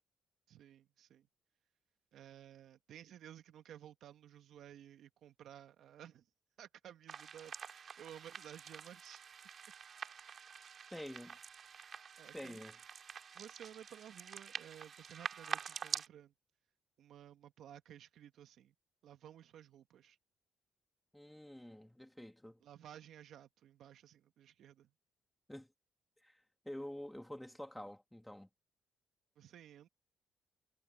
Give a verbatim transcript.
sim, sim. É, tenho certeza que não quer voltar no Josué e, e comprar a, a camisa da Eu Amo a Cidade de Diamante. Tenho, Ok. tenho. Você anda pela rua, é, você rapidamente encontra uma, uma placa escrito assim: Lavamos suas roupas. Hum, defeito. Lavagem a jato, embaixo assim, na esquerda. Eu, eu vou nesse local, então. Você entra.